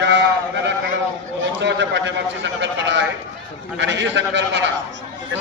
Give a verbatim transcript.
या महोत्सवाच्या पाठीमागची संकल्पना आहे आणि ही संकल्पना